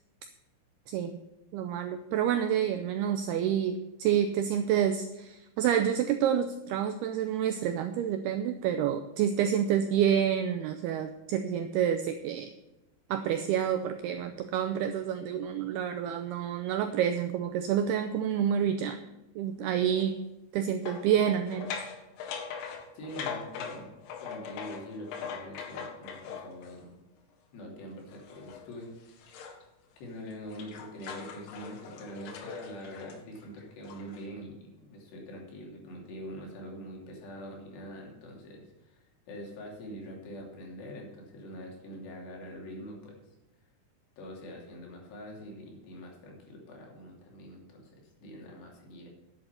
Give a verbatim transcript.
Sí, lo malo. Pero bueno, ya ahí al menos ahí sí te sientes, o sea, yo sé que todos los trabajos pueden ser muy estresantes, depende, pero si te sientes bien, o sea, si te sientes de que apreciado, porque me han tocado empresas donde uno, no- la verdad, no, no lo aprecian, como que solo te dan como un número y ya. Ahí te sientes bien, al menos. Sí, no, en mi caso, como te digo, sí, los trabajos que me han pasado ahí no tienen por ser que estudio, que en realidad no, ni siquiera tenía reconocimiento, pero en esta, la verdad, sí siento que ando bien y estoy tranquilo. Y como te digo, no es algo muy pesado ni nada, entonces es fácil y rápido de aprender. Entonces, una vez que uno ya agarra el ritmo, pues todo se va haciendo más fácil y, y más tranquilo para uno también. Entonces, di nada más seguir.